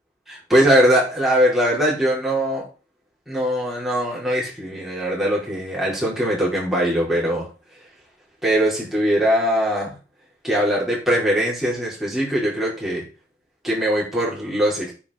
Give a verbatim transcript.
Pues la verdad, la, ver- la verdad, yo no, no, no, no discrimino, la verdad, lo que, al son que me toquen bailo, pero, pero si tuviera que hablar de preferencias en específico, yo creo que, que me voy por los